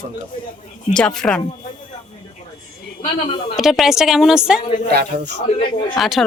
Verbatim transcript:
জাফরান। এটা প্রাইসটা কেমন হচ্ছে? আঠারোশো।